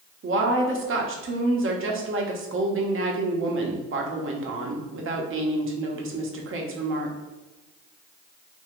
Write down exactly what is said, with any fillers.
Why, the Scotch tunes are just like a scolding, nagging woman, Bartle went on, without deigning to notice Mister Craig's remark.